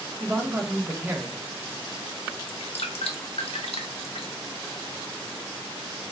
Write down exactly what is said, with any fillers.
Die waren gerade nicht prepared.